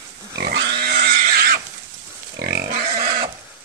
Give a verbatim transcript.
(no speech)